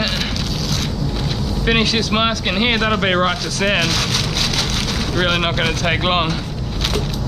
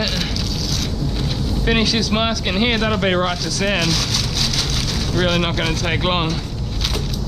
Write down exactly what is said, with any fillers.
Finish this mask in here, that'll be right to sand. Really not going to take long.